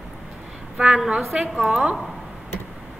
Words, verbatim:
và nó sẽ có